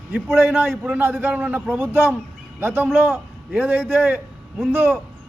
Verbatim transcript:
ఇప్పుడైనా ఇప్పుడున్న అధికారంలో ఉన్న ప్రభుత్వం గతంలో ఏదైతే ముందు